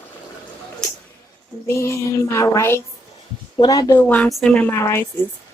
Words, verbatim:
Then my rice. What I do while I'm simmering my rice is